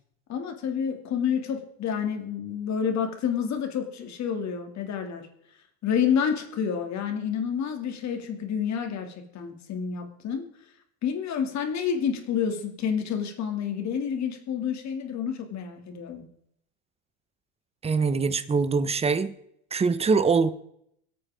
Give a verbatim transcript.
Ama tabii konuyu çok yani böyle baktığımızda da çok şey oluyor. Ne derler? Rayından çıkıyor. Yani inanılmaz bir şey çünkü dünya gerçekten senin yaptığın. Bilmiyorum sen ne ilginç buluyorsun kendi çalışmanla ilgili? En ilginç bulduğun şey nedir? Onu çok merak ediyorum. En ilginç bulduğum şey kültür ol